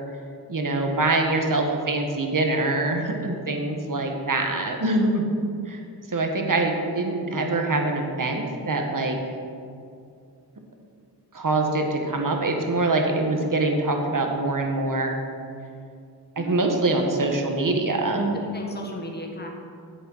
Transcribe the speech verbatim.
you know, buying yourself a fancy dinner and things like that. So I think I didn't ever have an event that, like, caused it to come up. It's more like it was getting talked about more and more, like, mostly on social media. I think social media kind of